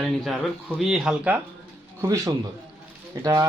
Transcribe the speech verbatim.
নিতে পারবেন, খুবই হালকা, খুবই সুন্দর। এটা